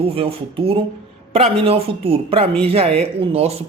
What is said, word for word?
Vem o futuro. Para mim não é o futuro, para mim já é o nosso